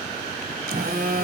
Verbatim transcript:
(no speech)